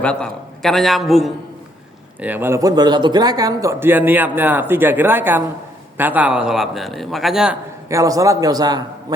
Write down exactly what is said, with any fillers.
batal karena nyambung. Ya, walaupun baru satu gerakan kok dia niatnya tiga gerakan, batal sholatnya. Makanya kalau sholat nggak usah